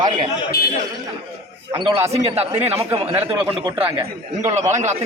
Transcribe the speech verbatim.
பாருங்க, அங்க உள்ள அசிங்கத்தை அத்தனை நமக்கு நிலத்துக்குள்ள கொண்டு கொட்டுறாங்க. இங்க உள்ள வளங்கள்